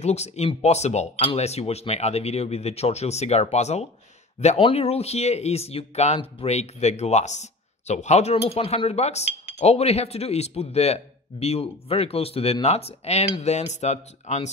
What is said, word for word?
It looks impossible unless you watched my other video with the Churchill cigar puzzle. The only rule here is you can't break the glass. So how to remove one hundred bucks? All what you have to do is put the bill very close to the nuts and then start unscrewing